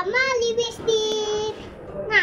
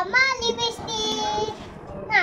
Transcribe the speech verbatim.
Mali bestie.